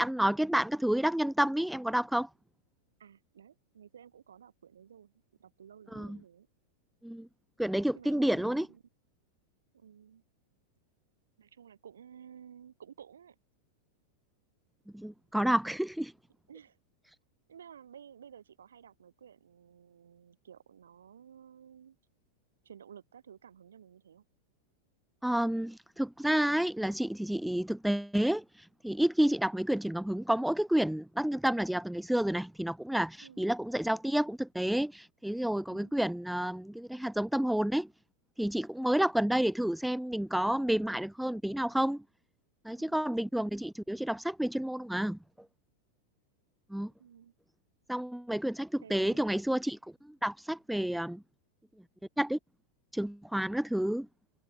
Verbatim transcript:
ăn nói kết bạn các thứ thì Đắc Nhân Tâm ý, em có đọc không? À đấy, ngày xưa em cũng có đọc quyển đấy rồi, đọc từ lâu rồi. Ừ. Ừ. Quyển đấy kiểu kinh điển luôn ý. Ừ. Nói chung là cũng cũng cũng có đọc. Nhưng mà bây, bây giờ chị có hay đọc mấy quyển kiểu nó truyền động lực các thứ, cảm hứng cho mình như thế không? Um, thực ra ấy là chị thì chị thực tế thì ít khi chị đọc mấy quyển truyền cảm hứng. Có mỗi cái quyển Đắc Nhân Tâm là chị đọc từ ngày xưa rồi này, thì nó cũng là ý là cũng dạy giao tiếp, cũng thực tế. Thế rồi có cái quyển uh, cái gì đấy, Hạt Giống Tâm Hồn ấy, thì chị cũng mới đọc gần đây để thử xem mình có mềm mại được hơn tí nào không. Đấy, chứ còn bình thường thì chị chủ yếu chị đọc sách về chuyên môn không à. Ừ. Xong mấy quyển sách thực tế kiểu ngày xưa chị cũng đọc sách về um, tiếng Nhật ấy, chứng khoán các thứ.